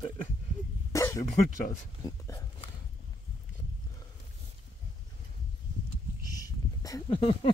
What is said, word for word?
muchas.